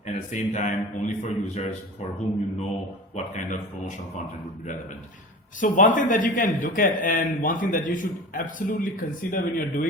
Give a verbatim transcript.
and at the same time only for users for whom you know what kind of promotional content would be relevant. So one thing that you can look at, and one thing that you should absolutely consider when you're doing